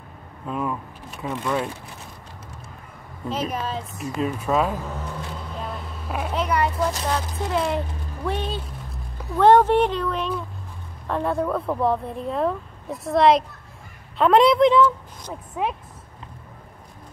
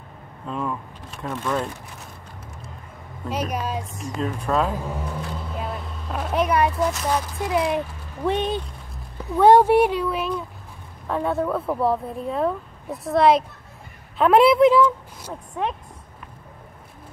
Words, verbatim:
Oh, it's kind of bright. You hey guys. You give it a try? Yeah. Right. Hey guys, what's up? Today we will be doing another wiffle ball video. This is like, how many have we done? Like six?